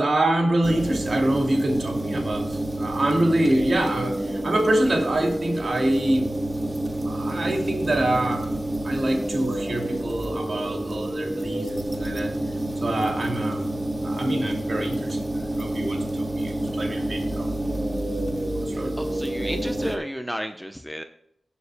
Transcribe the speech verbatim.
I'm really interested. I don't know if you can talk to me about. Uh, I'm really, yeah. I'm a person that I think I, I think that uh, I like to hear people about all their beliefs and things like that. So uh, I'm, uh, I mean, I'm very interested. I don't know if you want to talk to me, just play me a video. Oh, so you're interested or you're not interested?